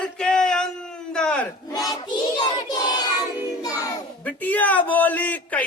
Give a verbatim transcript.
के अंदर, मैं तीर के अंदर, बिटिया बोली कई